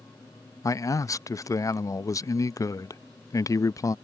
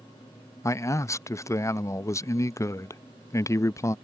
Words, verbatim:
I asked if the animal was any good, and he replied,